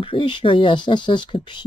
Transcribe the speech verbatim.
I'm pretty sure, yes, that says computer.